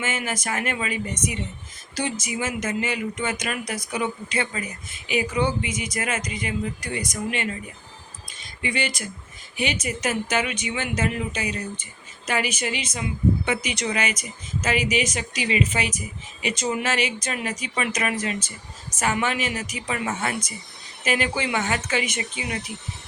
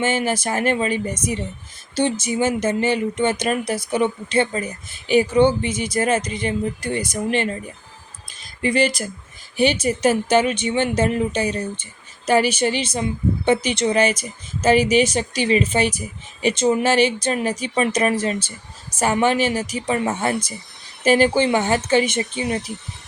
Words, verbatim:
સમયના શાને વળી બેસી રહે. તું જ જીવન ધનને લૂંટવા ત્રણ તસ્કરો પૂઠે પડ્યા. એક રોગ, બીજી જરા, ત્રીજે મૃત્યુ એ સૌને નડ્યા. વિવેચન. હે ચેતન, તારું જીવન ધન લૂંટાઈ રહ્યું છે. તારી શરીર સંપત્તિ ચોરાય છે. તારી દેહ શક્તિ વેડફાઈ છે. એ ચોરનાર એક જણ નથી પણ ત્રણ જણ છે. સામાન્ય નથી પણ મહાન છે. તેને કોઈ મહાત કરી શક્યું નથી.